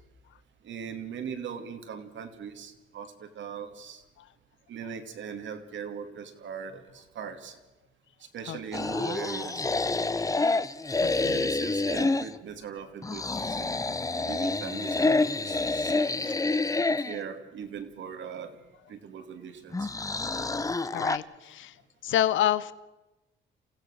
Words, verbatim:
In many low income countries, hospitals, clinics, and healthcare workers are scarce, especially in rural areas. Medicines and treatments are often too expensive, leaving families unable to seek care even for uh, treatable conditions. All right. So, uh,